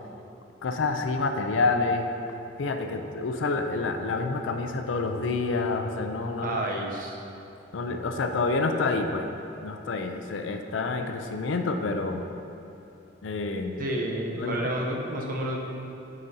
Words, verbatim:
Cosas así, materiales. Fíjate que usa la, la- la misma camisa todos los días. O sea, no, no, Ay, no le- o sea, todavía no está ahí, pues. No está ahí. Se- Está en crecimiento, pero eh, sí, ¿cuál es lo más cómodo?